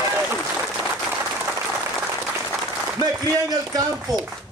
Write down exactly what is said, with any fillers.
Me crié en el campo.